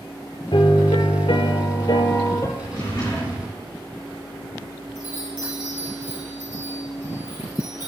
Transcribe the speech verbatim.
(no speech)